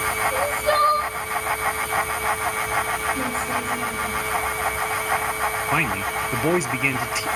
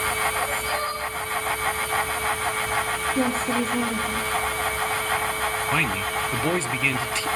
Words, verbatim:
Finally, the boys began to te-